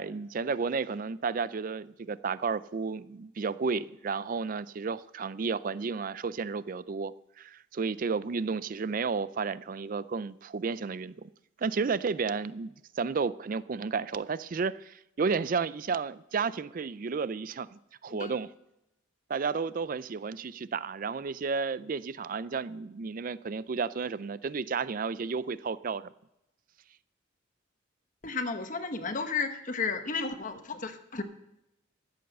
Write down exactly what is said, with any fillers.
以前在国内可能大家觉得这个打高尔夫比较贵，然后呢，其实场地啊、环境啊受限制都比较多，所以这个运动其实没有发展成一个更普遍性的运动。但其实在这边咱们都肯定有共同感受，它其实有点像一项家庭可以娱乐的一项活动，大家都都很喜欢去去打。然后那些练习场啊，你像你你那边肯定度假村什么的，针对家庭还有一些优惠套票什么的。他们我说那你们都是就是因为有很多就是